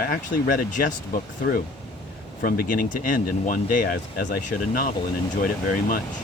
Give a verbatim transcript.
I actually read a jest book through, from beginning to end in one day, as, as I should a novel, and enjoyed it very much.